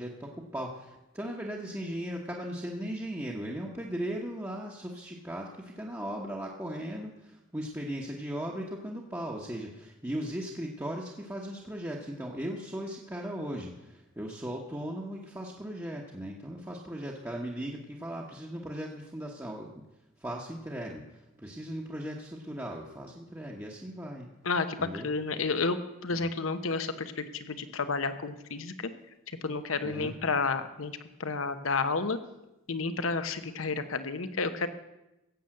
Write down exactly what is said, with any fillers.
ele toca o pau. Então, na verdade, esse engenheiro acaba não sendo nem engenheiro, ele é um pedreiro lá, sofisticado, que fica na obra lá correndo, com experiência de obra e tocando pau, ou seja, e os escritórios que fazem os projetos. Então, eu sou esse cara hoje, eu sou autônomo e que faço projeto, né? Então, eu faço projeto, o cara me liga e fala, ah, preciso de um projeto de fundação, eu faço entrega. Preciso de um projeto estrutural, eu faço entrega, e assim vai. Ah, que bacana. Eu, eu, por exemplo, não tenho essa perspectiva de trabalhar com física, tipo, eu não quero é. nem para nem, tipo, para dar aula e nem para seguir carreira acadêmica, eu quero